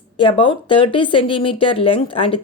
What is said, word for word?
about thirty centimeter length and